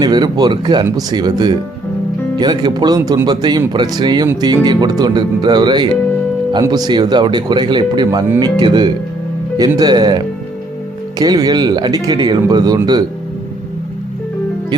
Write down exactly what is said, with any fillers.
வெறுப்போருக்கு அன்பு செய்வது. எனக்கு எப்பொழுதும் துன்பத்தையும் பிரச்சனையும் தீங்கையும் கொடுத்து கொண்டிருக்கின்றவரை அன்பு செய்வது, அவருடைய குறைகளை எப்படி மன்னிக்குது என்ற கேள்விகள் அடிக்கடி எழும்புவது உண்டு.